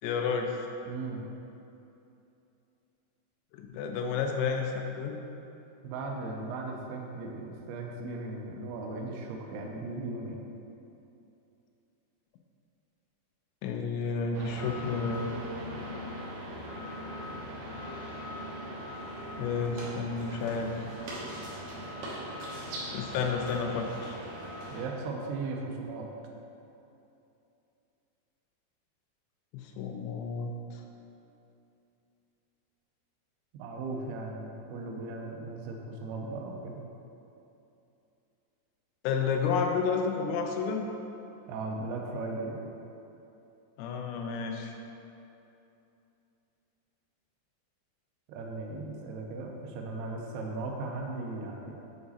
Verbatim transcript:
يا راجل. امم ده, ده مناسبة يعني السنة كده. بعد بعد الثانكس جيفنج اللي هو عيد الشكر يعني بيجي يومين. إيه عيد الشكر؟ إيه استنى مش عارف. استنى استنى أفكر. بيحصل فيه خصومات. خصومات. معروف يعني كله بيعمل بينزل خصومات بقى وكده. الجمعة البيضاء قصدك الجمعة السوداء؟ على البلاك فرايداي. اه ماشي. اسألني أسئلة كده عشان أنا لسه المواقع عندي يعني